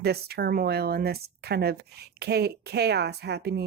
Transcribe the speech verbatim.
this turmoil and this kind of chaos happening